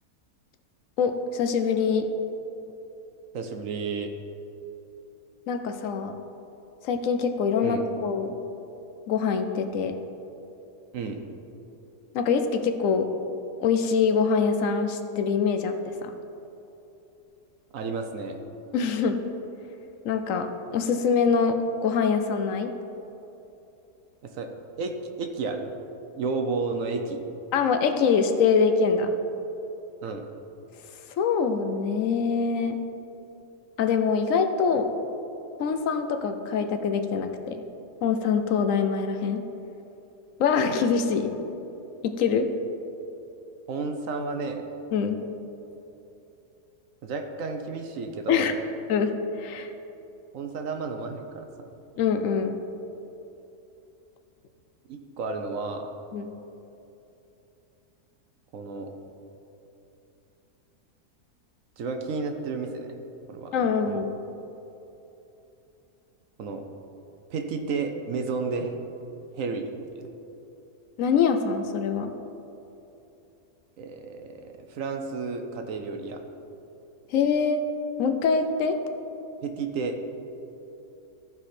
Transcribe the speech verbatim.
お、久しぶり。久しぶり。なんかさ、最近結構いろんなとうん。こご飯行ってて、うん。なんかゆうすけ結構美味しいご飯屋さん知ってるイメージあってさ、ありますね。なんかおすすめのご飯屋さんない？えそれ、駅、駅やろ。要望の駅。あ、もう駅指定で行けんだ。うん。そうね。あ、でも意外と本山とか開拓できてなくて、本山東大前らへん。わあ、厳しい。いける？本山はね、うん。若干厳しいけど、うん。本山であんま飲まへんからさ。うんうん。一個あるのは、うん。この、自分が気になってる店ね。これは。うんうんうん。この、ペティテ・メゾン・デ・ヘルリーっていう、何屋さんそれは？えーフランス家庭料理屋。へえ、もう一回言って。ペティテ